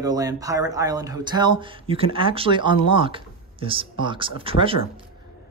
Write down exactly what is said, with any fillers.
Legoland Pirate Island Hotel, you can actually unlock this box of treasure.